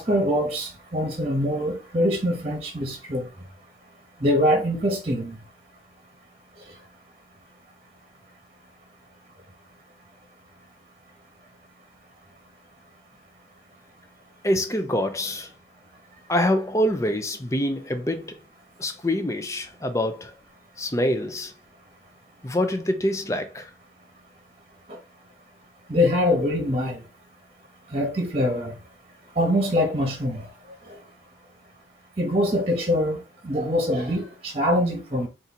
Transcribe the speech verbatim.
Oscar got once in a more traditional French bistro. They were interesting. Escargots. I have always been a bit squeamish about snails. What did they taste like? They had a very mild, earthy flavor, almost like mushroom. It was the texture that was a bit challenging for me.